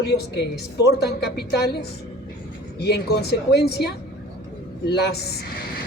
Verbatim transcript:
que exportan capitales y en consecuencia las